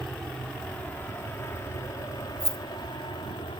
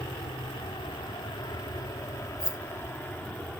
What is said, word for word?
(no speech)